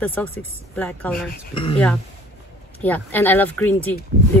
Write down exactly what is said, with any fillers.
The socks is black color. Yeah, yeah, and I love green tea.